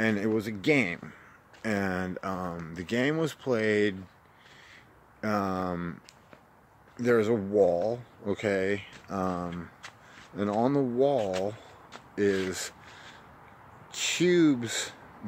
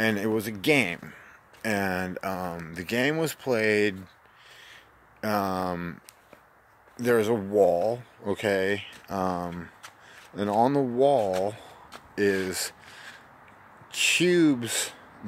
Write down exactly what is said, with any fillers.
and it was a game, and um, the game was played. Um, there was a wall, okay, um, and on the wall is cubes